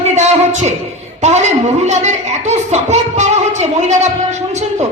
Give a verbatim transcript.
দেওয়া হচ্ছে, তাহলে মহিলাদের এত সাপোর্ট পাওয়া হচ্ছে। মহিলারা আপনারা শুনছেন তো?